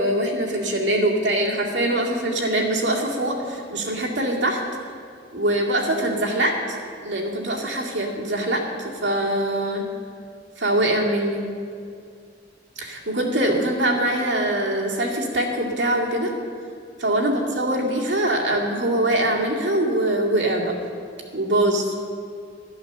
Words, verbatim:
واحنا في الشلال وبتاع، يعني حرفيا واقفه في الشلال بس واقفه فوق مش في الحته اللي تحت، وواقفه فاتزحلقت لان كنت واقفه حافيه، اتزحلقت ف فوقع مني. وكنت وكان بقى معايا سيلفي ستاك وبتاع وكده، فوانا بتصور بيها هو واقع منها ووقع بقى وباظ.